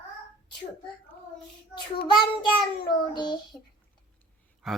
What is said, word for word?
주, 주방장 놀이. 아,